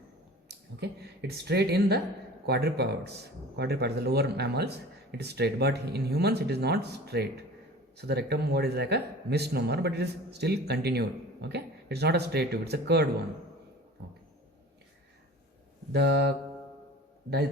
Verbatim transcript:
Okay, it's straight in the quadrupeds, quadrupeds, the lower mammals, it is straight, but in humans it is not straight. So the rectum word is like a misnomer, but it is still continued. Okay, it's not a straight tube, it's a curved one. Okay. The